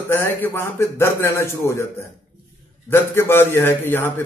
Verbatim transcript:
होता है कि वहां पे दर्द रहना शुरू हो जाता है। दर्द के बाद यह है कि यहाँ पे